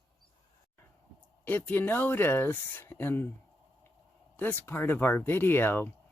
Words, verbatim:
If you notice in this part of our video,